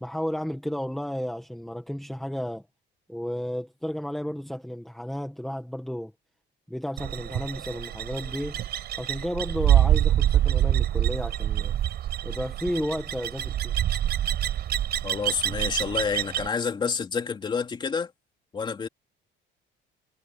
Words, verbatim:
بحاول اعمل كده والله عشان ما راكمش حاجه، وتترجم عليا برضو ساعه الامتحانات. الواحد برضو بيتعب ساعه الامتحانات بسبب المحاضرات دي. عشان كده برضو عايز اخد سكن قريب من الكليه عشان يبقى في وقت اذاكر فيه. خلاص ماشي، الله يعينك. انا عايزك بس تذاكر دلوقتي كده، وانا